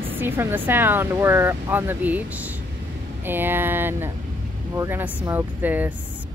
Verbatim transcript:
See from the sound, we're on the beach and we're gonna smoke this